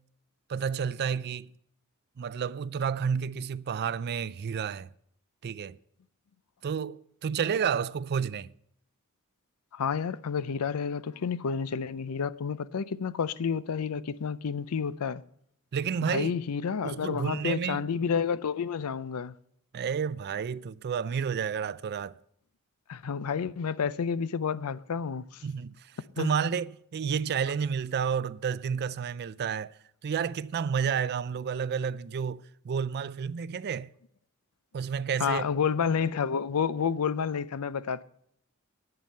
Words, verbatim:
पता चलता है कि मतलब उत्तराखंड के किसी पहाड़ में हीरा है। ठीक है। तो तू चलेगा उसको खोजने? हाँ यार, अगर हीरा रहेगा तो क्यों नहीं खोजने चलेंगे। हीरा तुम्हें पता है कितना कॉस्टली होता है, हीरा कितना कीमती होता है। लेकिन भाई भाई हीरा उसको अगर वहां ढूंढने पे में, चांदी भी रहेगा तो भी मैं जाऊंगा। ए भाई तू तो अमीर हो जाएगा रातों रात। हाँ भाई, मैं पैसे के पीछे बहुत भागता हूँ। तो मान ले ये चैलेंज मिलता है और दस दिन का समय मिलता है, तो यार कितना मजा आएगा। हम लोग अलग अलग जो गोलमाल फिल्म देखे थे उसमें कैसे। हाँ, गोलमाल नहीं था वो वो वो गोलमाल नहीं था, मैं बताता